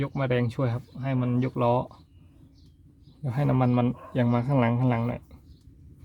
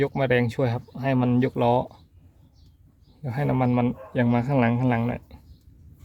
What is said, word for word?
ยกแม่แรงช่วยครับให้มันยกล้อแล้วให้น้ำมันมันอย่างมาข้างหลังข้างหลังหน่อย